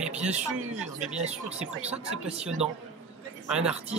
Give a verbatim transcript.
Mais bien sûr, mais bien sûr, c'est pour ça que c'est passionnant. Un artiste